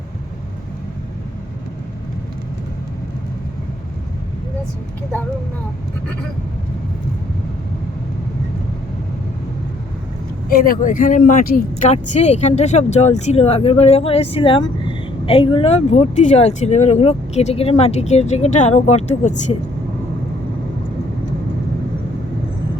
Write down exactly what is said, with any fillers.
ঠিক আছে, কি দারুণ না। এই দেখো এখানে মাটি কাটছে, এখানটা সব জল ছিল আগের বারে যখন এসেছিলাম, এইগুলো ভর্তি জল ছিল। এবার ওগুলো কেটে কেটে মাটি কেটে কেটে আরও গর্ত করছে।